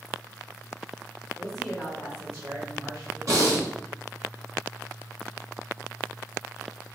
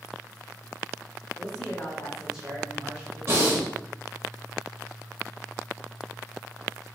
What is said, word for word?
We'll see about that since you're in March.